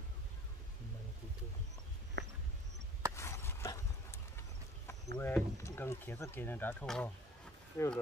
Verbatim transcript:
我刚开始给人扎头啊。